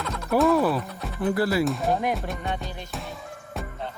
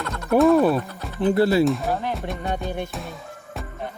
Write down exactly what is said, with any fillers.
Oh, ang galing. Kami, bring natin yung resume.